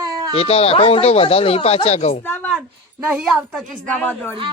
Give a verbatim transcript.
એટલા રાખો હું તો વધારે નહીં પાછા ગઉં નહીં આવતા કિસ્નામાં દોડી